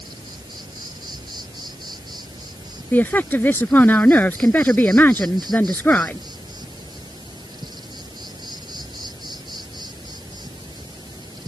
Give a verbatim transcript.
The effect of this upon our nerves can better be imagined than described.